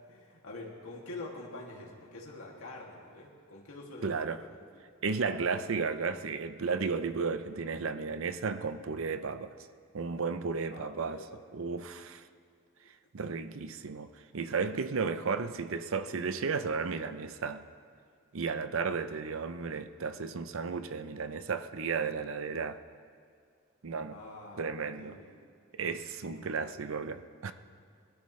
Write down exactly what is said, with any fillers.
A ver, ¿con qué lo acompañas eso? Porque esa es la carne, ¿ok? ¿Con qué lo sueles Claro. acompañar? Es la clásica casi. El plático típico de Argentina es la milanesa con puré de papas. Un buen puré de papas. Ah, Uff. Riquísimo. ¿Y sabes qué es lo mejor? Si te, so- si te llegas a ver milanesa y a la tarde te dio hambre, te haces un sándwich de milanesa fría de la heladera. No, no. ah, Tremendo. increíble. Es un clásico acá.